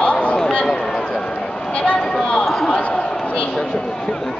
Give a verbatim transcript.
계란도 맛있지.